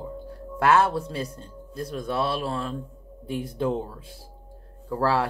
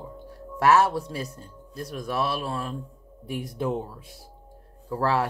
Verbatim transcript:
Five was missing. This was all on these doors. Garage